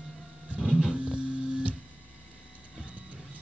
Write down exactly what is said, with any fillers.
(no speech)